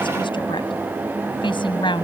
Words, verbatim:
It's Mister Brett, facing round.